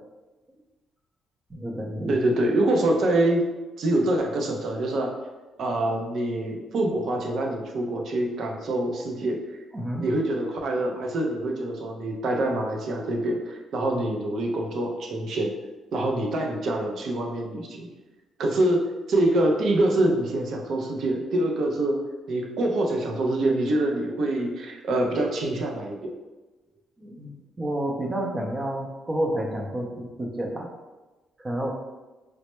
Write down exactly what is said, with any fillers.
对对对，如果说在只有这两个选择，就是呃，你父母花钱让你出国去感受世界，嗯、你会觉得快乐，还是你会觉得说你待在马来西亚这边，然后你努力工作存钱，然后你带你家人去外面旅行？可是这个第一个是你先享受世界，第二个是你过后才享受世界，你觉得你会呃比较倾向哪一边？我比较想要过后才享受世界吧，可能